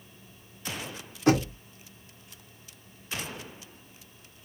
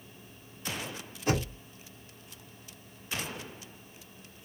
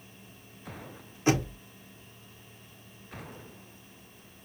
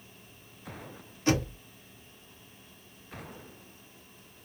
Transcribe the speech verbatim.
(no speech)